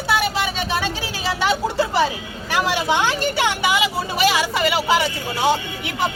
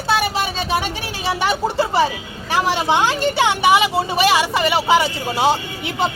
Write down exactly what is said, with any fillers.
பாருங்க கணக்கு நீங்க அந்த ஆள் கொடுத்துருப்பாரு. நாம அதை வாங்கிட்டு அந்த ஆளை கொண்டு போய் அரசவையில உட்கார வச்சிருக்கணும். இப்ப